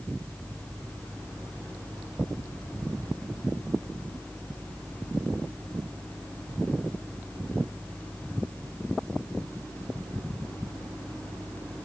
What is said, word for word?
(no speech)